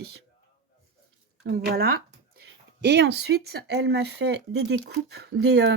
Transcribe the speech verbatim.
Donc voilà et ensuite, elle m'a fait des découpes, des, heu